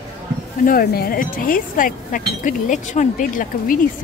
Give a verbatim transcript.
I know, man. It tastes like like a good lechon bed, like a really